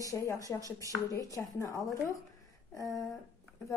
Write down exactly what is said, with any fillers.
şey yaxşı-yaxşı bişiririk, kətini alırıq. Və